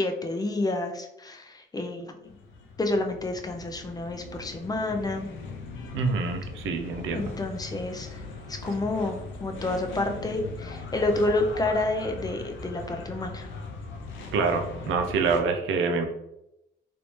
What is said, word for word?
siete días, eh, que solamente descansas una vez por semana. Ujú, sí, entiendo. Entonces, es como, como toda esa parte, el otro cara de, de, de la parte humana. Claro, no, sí, la verdad es que me,